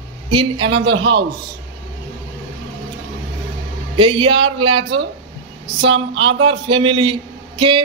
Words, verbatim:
in another house. A year later, some other family came